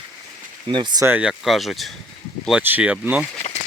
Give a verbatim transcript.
Не все, як кажуть, плачебно.